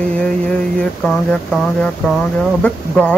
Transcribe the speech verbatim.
ये ये ये कहाँ गया कहाँ गया कहाँ गया? अबे गाड़ी